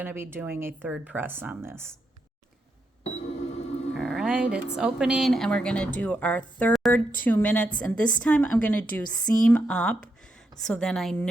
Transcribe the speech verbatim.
going to be doing a third press on this. All right, it's opening, and we're going to do our third two minutes, and this time I'm going to do seam up, so then I